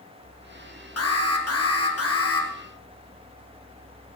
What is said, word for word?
(no speech)